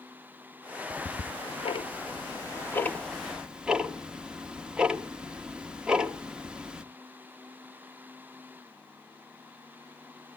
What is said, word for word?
(no speech)